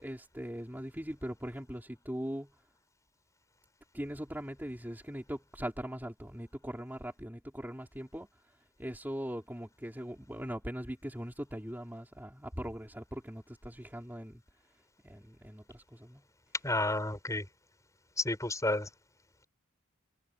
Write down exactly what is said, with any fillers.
este, es más difícil. Pero por ejemplo, si tú tienes otra meta y dices, es que necesito saltar más alto, necesito correr más rápido, necesito correr más tiempo, eso como que, bueno, apenas vi que según esto te ayuda más a, a progresar porque no te estás fijando en, en, en otras cosas, ¿no? Ah, ok. Sí, pues estás,